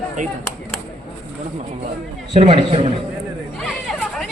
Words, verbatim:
ಶುರು ಮಾಡಿ ಶುರು ಮಾಡಿ